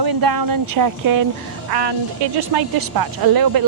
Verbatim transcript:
Going down and checking, and it just made dispatch a little bit